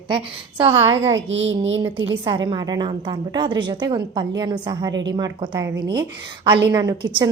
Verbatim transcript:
So ಹಾಗಾಗಿ ಇನ್ನೇನು ತಿಳಿ ಸಾರೆ ಮಾಡೋಣ ಅಂತ ಅಂದ್ಬಿಟ್ಟು ಅದ್ರ ಜೊತೆಗೆ ಒಂದು ಪಲ್ಯನೂ ಸಹ ರೆಡಿ ಮಾಡ್ಕೋತಾ ಇದ್ದೀನಿ. ಅಲ್ಲಿ ನಾನು ಕಿಚನ್